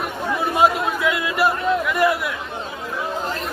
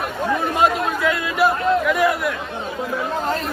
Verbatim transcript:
மூணு மாதத்துக்கு கிடையாது.